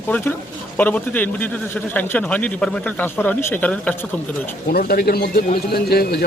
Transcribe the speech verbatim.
করেছিল, পরবর্তীতে এনবিডিতে সেটা স্যাংশন হয়নি, ডিপার্টমেন্টাল ট্রান্সফার হয়নি, সেই কারণে কাজটা থমকে রয়েছে। পনেরো তারিখের মধ্যে বলেছিলেন যে